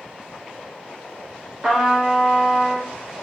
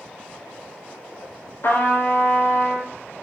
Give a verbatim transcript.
(no speech)